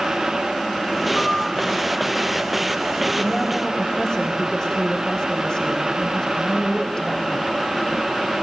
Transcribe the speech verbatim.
Veniamo a casa di cui costruire presto alla sera, non facciamo nulla di bello.